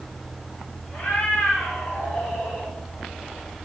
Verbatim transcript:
(no speech)